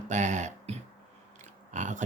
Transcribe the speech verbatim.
แต่